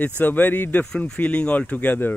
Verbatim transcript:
It's a very different feeling altogether.